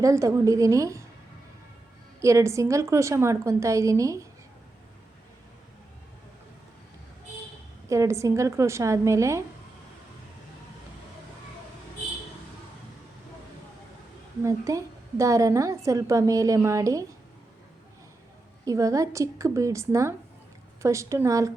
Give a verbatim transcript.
Needle ತಗೊಂಡಿದ್ದೀನಿ, ಎರಡು single crochet ಮಾಡ್ಕೊತಾ ಇದ್ದೀನಿ. ಎರಡು ಸಿಂಗಲ್ ಕ್ರೋಶೆ ಆದಮೇಲೆ ಮತ್ತು ದಾರನ ಸ್ವಲ್ಪ ಮೇಲೆ ಮಾಡಿ ಇವಾಗ ಚಿಕ್ಕ ಬೀಡ್ಸ್ನ ಫಸ್ಟ್ ನಾಲ್ಕು